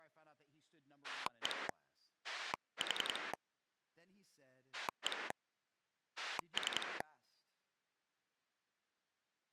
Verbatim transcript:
I found out that he stood number one in his class. Then he said, "Did you do your best?"